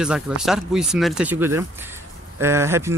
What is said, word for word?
Arkadaşlar bu isimleri teşekkür ederim. Ee, hepiniz